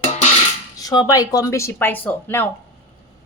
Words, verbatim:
সবাই কম বেশি পাইছো, নাও